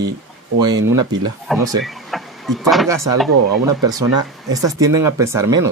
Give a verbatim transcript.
y, o en una pila, no sé, y cargas algo a una persona, estas tienden a pesar menos.